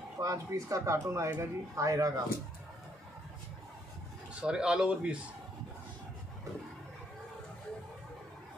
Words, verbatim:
पाँच पीस का कार्टून आएगा जी हायरा का, सॉरी ऑल ओवर पीस।